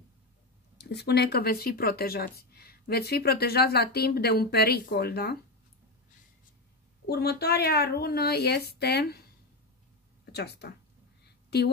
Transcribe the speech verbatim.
Spune că veți fi protejați. Veți fi protejați la timp de un pericol, da? Următoarea rună este aceasta.